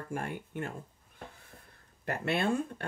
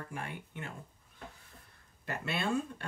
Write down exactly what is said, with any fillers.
Knight, you know, Batman.